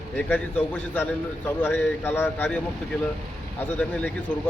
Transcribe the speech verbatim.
एकाची चौकशी चालेल चालू आहे, एकाला कार्यमुक्त केलं, असं त्यांनी लेखी स्वरूपात